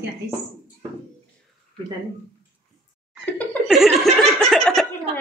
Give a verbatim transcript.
Guys, kita nih.